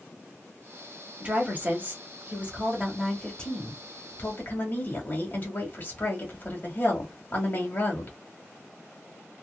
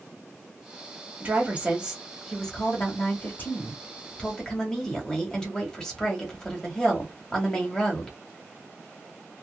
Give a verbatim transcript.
Driver says he was called about nine fifteen, told to come immediately and to wait for Sprague at the foot of the hill on the main road.